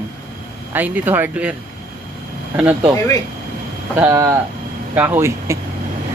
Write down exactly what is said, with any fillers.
Ay, hindi to hardware. Ano to? Highway. Sa kahoy.